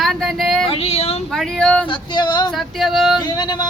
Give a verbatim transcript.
ഞാൻ തന്നെ വഴിയും വഴിയും സത്യവും സത്യവും ജീവനുമാണ്.